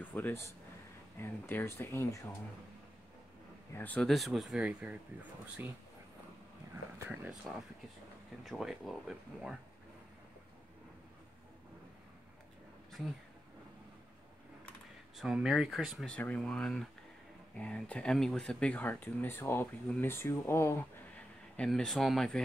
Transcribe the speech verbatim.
for this. And there's the angel. Yeah, so this was very, very beautiful. See? Yeah, I'll turn this off because you can enjoy it a little bit more. See? So, Merry Christmas, everyone. And to Emmy with a big heart, to miss all of you, miss you all, and miss all my